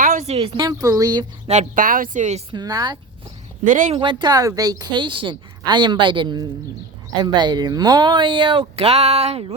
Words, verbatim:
Bowser is can't believe that Bowser is not. They didn't went to our vacation. I invited, I invited Mario, God.